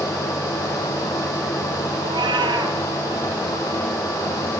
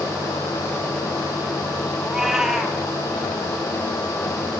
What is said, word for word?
(no speech)